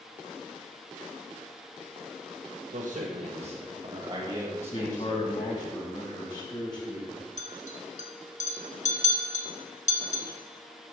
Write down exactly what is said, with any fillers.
Those certain things. Our idea of the It's hard to mulch for them, they're scarce to